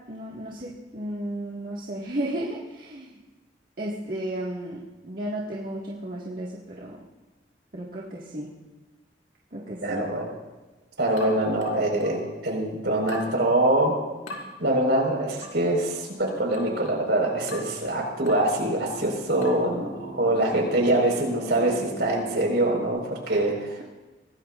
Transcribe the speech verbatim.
no, no sé, no sé. este, um, ya no tengo mucha información de eso, pero, pero creo que sí. Creo que claro, sí. Bueno. Claro, bueno, no, eh, el plan maestro, la verdad es que es súper polémico, la verdad, a veces actúa así gracioso, o la gente ya a veces no sabe si está en serio o no, porque